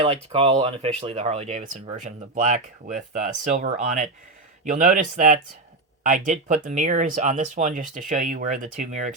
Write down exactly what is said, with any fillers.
I like to call unofficially the Harley-Davidson version, the black with uh, silver on it. You'll notice that I did put the mirrors on this one just to show you where the two mirror